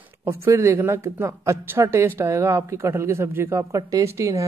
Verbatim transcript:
और फिर देखना कितना अच्छा टेस्ट आएगा आपकी कटहल की सब्जी का। आपका टेस्ट ही